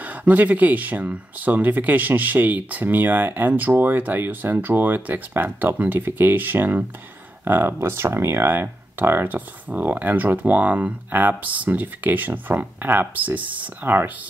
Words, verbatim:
Notification. So notification shade, M I U I Android. I use Android. Expand top notification. Uh, let's try M I U I. Tired of Android one. Apps. Notification from apps is are